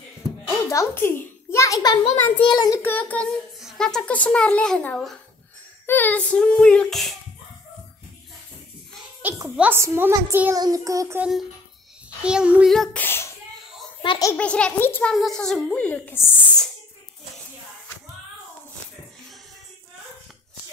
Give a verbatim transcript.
Oh, dank u. Ja, ik ben momenteel in de keuken. Laat dat kussen maar liggen nou. Uh, dat is moeilijk. Ik was momenteel in de keuken. Heel moeilijk. Maar ik begrijp niet waarom dat zo moeilijk is.